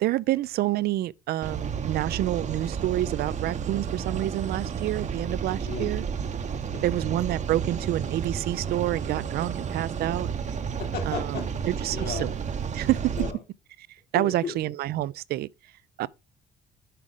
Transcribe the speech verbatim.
There have been so many, um, national news stories about raccoons for some reason last year, at the end of last year. There was one that broke into an ABC store and got drunk and passed out. Um, they're just so Yeah. silly. Yeah. That was actually in my home state. Uh